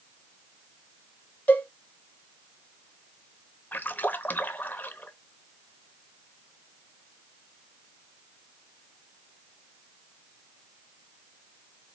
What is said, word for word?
(no speech)